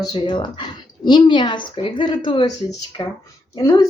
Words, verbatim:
жила. І м'яско, і картошечка. Ну,